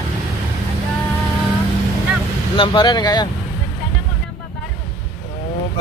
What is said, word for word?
Ada enam. Enam varian enggak ya?